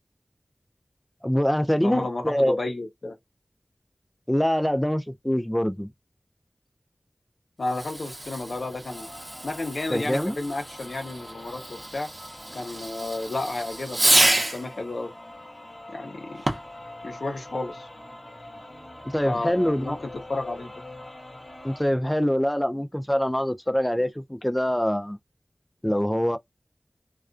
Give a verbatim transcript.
انا لما تقريبا. لما رحت دبي وبتاع. لا لا، ده ما شفتوش برضو. انا دخلته في السينما ده، لا ده كان ده كان جامد كان يعني، جامد. كفيلم اكشن يعني مغامرات وبتاع. كان آه، لا هيعجبك يعني، فيلم حلو قوي يعني، مش وحش خالص. طيب حلو ده. فممكن تتفرج عليه كده. طيب حلو، لا لا، ممكن فعلا اقعد اتفرج عليه اشوفه كده. لو هو